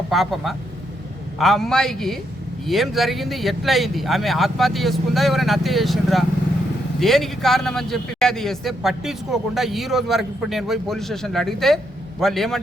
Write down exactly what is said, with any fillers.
పాపమా? ఆ అమ్మాయికి ఏం జరిగింది, ఎట్లా అయింది? ఆమె ఆత్మహత్య చేసుకుందా, ఎవరైనా హత్య చేసిండ్రా, దేనికి కారణం అని చెప్పి ఫిర్యాదు చేస్తే పట్టించుకోకుండా ఈ రోజు వరకు ఇప్పుడు నేను పోయి పోలీస్ స్టేషన్లో అడిగితే వాళ్ళు ఏమంటారు,